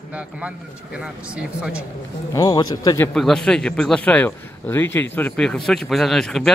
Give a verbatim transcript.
Да, командный чемпионат России в Сочи. Ну, вот, кстати, приглашайте, приглашаю зрителей, тоже приехали в Сочи, показать наших ребят.